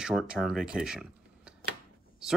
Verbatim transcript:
short-term vacation.